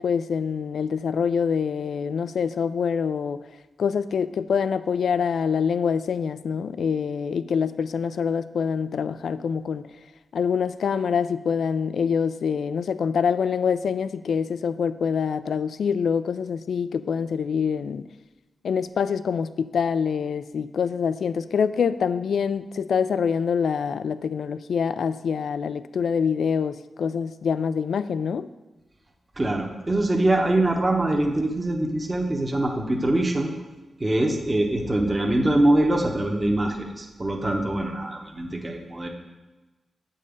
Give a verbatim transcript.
pues en el desarrollo de, no sé, software o cosas que, que puedan apoyar a la lengua de señas, ¿no? Eh, y que las personas sordas puedan trabajar como con algunas cámaras y puedan ellos, eh, no sé, contar algo en lengua de señas y que ese software pueda traducirlo, cosas así que puedan servir en, en espacios como hospitales y cosas así. Entonces creo que también se está desarrollando la, la tecnología hacia la lectura de videos y cosas ya más de imagen, ¿no? Claro, eso sería, hay una rama de la inteligencia artificial que se llama Computer Vision, que es eh, esto, entrenamiento de modelos a través de imágenes. Por lo tanto, bueno, nada, obviamente que hay modelos